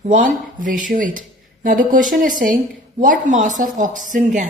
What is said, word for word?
one ratio eight. Now the question is saying what mass of oxygen gas